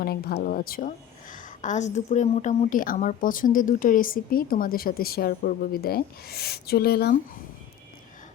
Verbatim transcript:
অনেক ভালো আছো। আজ দুপুরে মোটামুটি আমার পছন্দের দুটো রেসিপি তোমাদের সাথে শেয়ার করব বিদায় চলে এলাম।